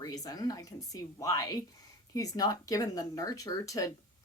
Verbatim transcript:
reason. I can see why. He's not given the nurture to